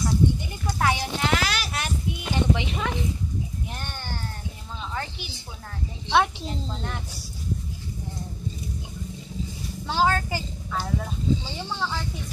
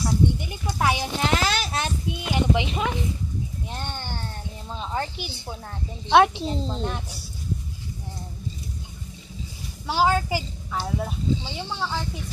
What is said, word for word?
Bibili po tayo ng ating, ano ba yun? Yan, yung mga orchid po natin. Orchid po natin. Yan. Mga orchid, ah, yung mga orchids